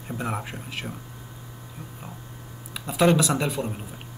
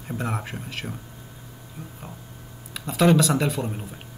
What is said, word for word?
نحب نلعب شويه ماشي. اهو نفترض مثلا ده الفورامينوفا.